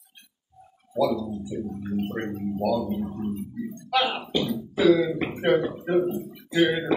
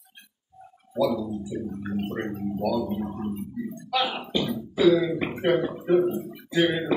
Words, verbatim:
One, two, three, one, two, three.